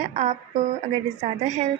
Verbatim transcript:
आप अगर ज़्यादा हेल्थ